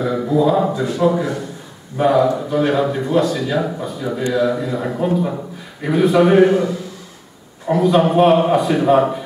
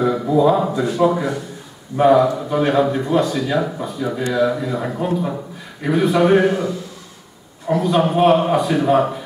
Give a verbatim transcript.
Bourrin, de l'époque, m'a donné rendez-vous à Seignac parce qu'il y avait une rencontre. Et vous savez, on vous envoie à Séverac.